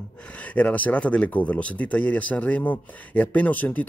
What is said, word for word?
Era la serata delle cover, l'ho sentita ieri a Sanremo e appena ho sentito